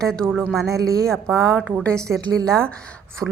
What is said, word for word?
ಅಷ್ಟೇ ಧೂಳು ಮನೇಲಿ ಅಪ್ಪ ಟೂ ಡೇಸ್ ಇರಲಿಲ್ಲ ಫುಲ್